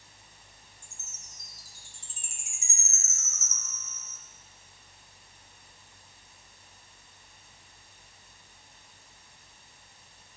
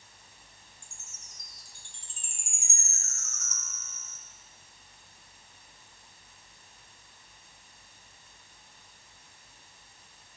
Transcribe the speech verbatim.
(no speech)